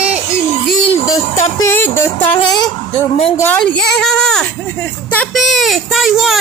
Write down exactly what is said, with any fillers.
Une ville de taper, de tarés, de mongols. Yeah! Taper! Taïwan!